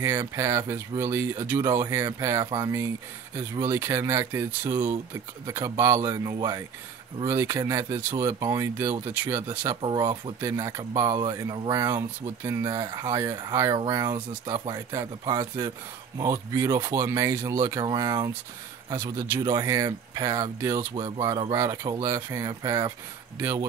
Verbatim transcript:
hand path is really, a judo hand path, I mean, is really connected to the, the Kabbalah in a way. Really connected to it, but only deal with the tree of the Sephiroth within that Kabbalah and the realms within that higher higher realms and stuff like that. The positive, most beautiful, amazing looking realms. That's what the judo hand path deals with. While the radical left hand path deal with